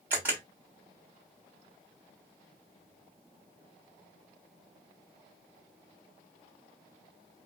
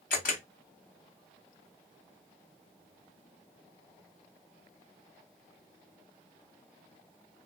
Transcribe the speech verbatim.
(no speech)